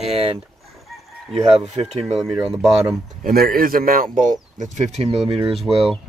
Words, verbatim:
and you have a fifteen millimeter on the bottom, and there is a mount bolt that's fifteen millimeter as well.